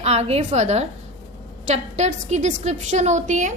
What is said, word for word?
आगे further chapters की description होती है,